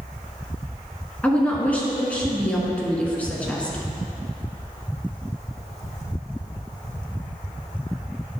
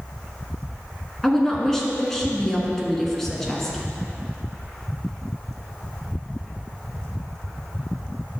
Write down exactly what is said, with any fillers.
I would not wish that there should be opportunity for such asking.